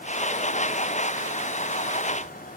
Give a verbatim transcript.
(no speech)